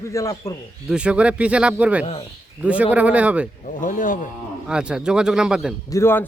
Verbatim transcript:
পিসে লাভ করব দুইশো করে পিসে লাভ করবেন দুইশো করে হলে হবে হলে হবে আচ্ছা যোগাযোগ নাম্বার দেন জিরো ওয়ান